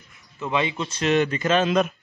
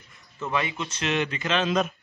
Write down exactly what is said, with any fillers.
तो भाई कुछ दिख रहा है अंदर?